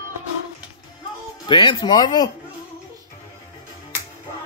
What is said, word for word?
Dance, Marvel.